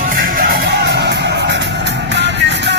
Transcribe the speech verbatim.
(no speech)